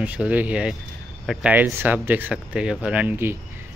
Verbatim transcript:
शुरू ही है और टाइल्स आप देख सकते हैं फ्रंट की